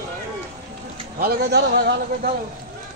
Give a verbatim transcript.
ভালো করে ধরো ভাই, ভালো করে ধরো।